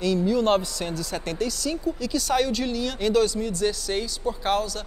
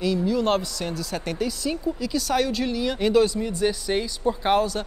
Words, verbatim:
em mil novecentos e setenta e cinco e que saiu de linha em dois mil e dezesseis por causa